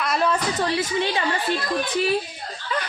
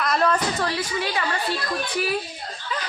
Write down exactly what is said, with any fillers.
আলো আসতে চল্লিশ মিনিট, আমরা সিট খুঁজছি।